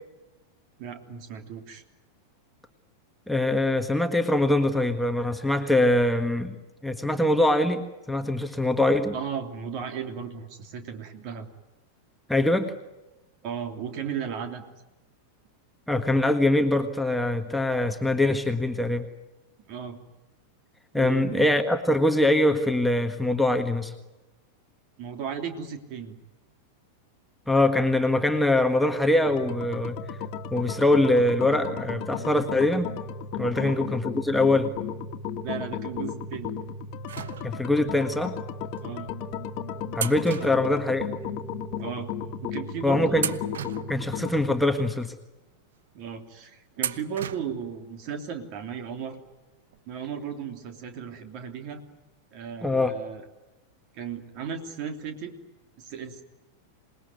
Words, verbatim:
لا، ما سمعتوش. آه، سمعت ايه في رمضان ده؟ طيب انا سمعت آه، سمعت موضوع عائلي، سمعت مسلسل موضوع عائلي. اه، موضوع عائلي برضه من المسلسلات اللي بحبها. عجبك؟ اه، وكامل العدد. آه، كان العدد جميل برضه، بتاع بتاع- اسمها دينا الشربين تقريبا. اه، آم، ايه اكتر جزء عجبك في ال- في موضوع عائلي مثلا؟ موضوع عائلي الجزء التاني. اه، كان لما كان رمضان حريقه و... وبيسرقوا ال- الورق بتاع سارة تقريبا، ولا ده كان جو كان في الجزء الاول؟ لا لا، ده كان الجزء التاني. كان في الجزء الثاني صح؟ اه. حبيته انت رمضان حريقه؟ اه، وكان في هو عمو برضه. كان كان شخصيتي المفضله في المسلسل. اه، كان في برضه مسلسل بتاع مي عمر. مي عمر برضه من المسلسلات اللي بحبها ليها. اه، آه كان عملت السنة اللي فاتت. الس- الس-